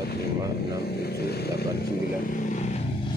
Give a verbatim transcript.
lima enam tujuh delapan sembilan